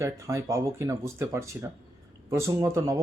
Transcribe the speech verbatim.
ঠাঁই পাবো কি না বুঝতে পারছি না। প্রসঙ্গত নবম